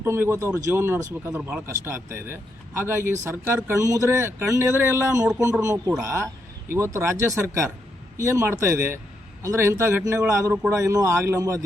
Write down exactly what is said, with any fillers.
ಕುಟುಂಬ ಇವತ್ತು ಅವ್ರ ಜೀವನ ನಡೆಸಬೇಕಾದ್ರೆ ಭಾಳ ಕಷ್ಟ ಆಗ್ತಾಯಿದೆ. ಹಾಗಾಗಿ ಸರ್ಕಾರ ಕಣ್ಮುದ್ರೆ ಕಣ್ಣೆದುರೆ ಎಲ್ಲ ನೋಡಿಕೊಂಡ್ರೂ ಕೂಡ ಇವತ್ತು ರಾಜ್ಯ ಸರ್ಕಾರ ಏನು ಮಾಡ್ತಾಯಿದೆ ಅಂದರೆ ಇಂಥ ಘಟನೆಗಳಾದರೂ ಕೂಡ ಇನ್ನೂ ಆಗಲೆಂಬ